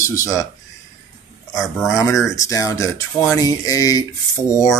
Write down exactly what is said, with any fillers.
This is uh, our barometer. It's down to twenty-eight point four.